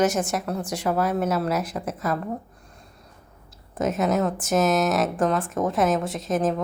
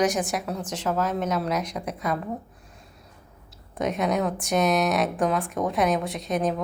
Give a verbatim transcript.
এসেছে, এখন হচ্ছে সবাই মিলে আমরা একসাথে খাবো। তো এখানে হচ্ছে একদম আজকে উঠানে বসে খেয়ে নেব।